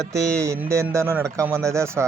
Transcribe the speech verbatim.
ಹಿಂದೆಯಿಂದನೂ ನಡ್ಕೊಂಬಂದಿದೆ. So